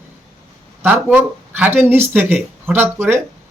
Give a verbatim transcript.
তারপর খাটের নিচ থেকে হঠাৎ করে